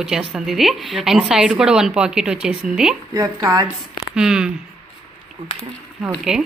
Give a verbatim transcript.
వచ్చేస్తుంది ఇది and side కూడా వన్ పాకెట్ వచ్చేసింది కార్డ్స్ ఓకే ఓకే